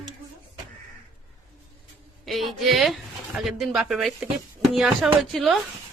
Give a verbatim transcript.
এই যে আগের দিন বাপের বাড়ি থেকে নিয়ে আসা হয়েছিল